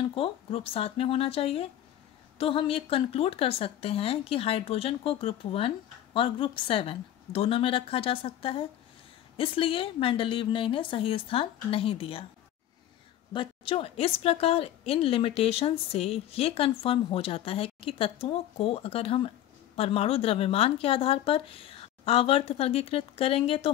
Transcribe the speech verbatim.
को ग्रुप सात में होना चाहिए। तो हम ये कंक्लूड कर सकते हैं कि हाइड्रोजन को ग्रुप वन और ग्रुप सेवन दोनों में रखा जा सकता है, इसलिए मेंडलीव ने इन्हें सही स्थान नहीं दिया। बच्चों, इस प्रकार इन लिमिटेशन से ये कंफर्म हो जाता है कि तत्वों को अगर हम परमाणु द्रव्यमान के आधार पर आवर्त वर्गीकृत करेंगे तो